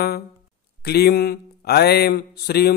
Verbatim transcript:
क्लीं ऐं श्रीं